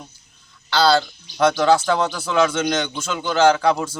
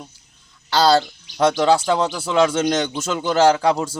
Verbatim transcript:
আর হয়তো রাস্তা পথে চলার জন্য গোসল করার কাপড়